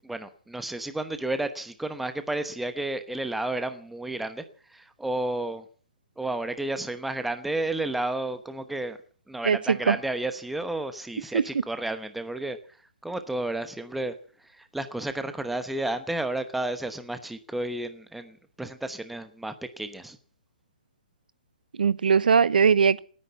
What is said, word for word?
Bueno, no sé si cuando yo era chico nomás que parecía que el helado era muy grande o, o ahora que ya soy más grande el helado como que no De era tan chico. grande había sido o sí se achicó realmente porque como todo, ¿verdad? Siempre las cosas que recordaba así de antes ahora cada vez se hacen más chicos y en, en presentaciones más pequeñas. Incluso yo diría